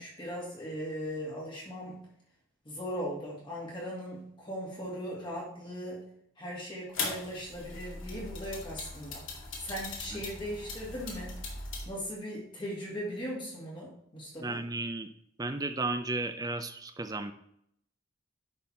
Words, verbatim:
Biraz e, alışmam zor oldu. Ankara'nın konforu, rahatlığı, her şeye kolay ulaşılabilirliği burada yok aslında. Sen şehir değiştirdin mi? Nasıl bir tecrübe, biliyor musun bunu Mustafa? Yani ben de daha önce Erasmus kazanmıştım.